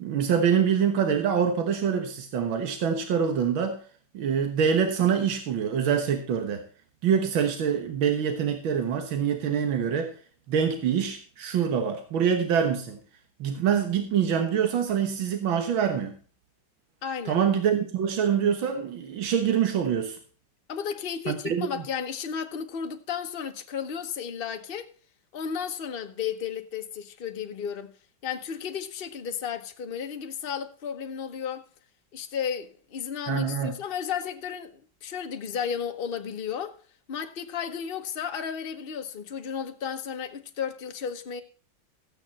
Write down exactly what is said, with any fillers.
Mesela benim bildiğim kadarıyla Avrupa'da şöyle bir sistem var. İşten çıkarıldığında e, devlet sana iş buluyor özel sektörde. Diyor ki sen işte belli yeteneklerin var. Senin yeteneğine göre denk bir iş şurada var. Buraya gider misin? Gitmez, gitmeyeceğim diyorsan sana işsizlik maaşı vermiyor. Aynen. Tamam giderim çalışırım diyorsan işe girmiş oluyorsun. Ama da keyfi Ha, çıkmamak, belli- yani işin hakkını koruduktan sonra çıkarılıyorsa illaki ondan sonra de- devlet desteği çıkıyor diye biliyorum. Yani Türkiye'de hiçbir şekilde sahip çıkılmıyor. Dediğin gibi sağlık problemin oluyor. İşte izin Ha, almak istiyorsun ha. ama özel sektörün şöyle de güzel yanı olabiliyor. Maddi kaygın yoksa ara verebiliyorsun. Çocuğun olduktan sonra üç dört yıl çalışmayı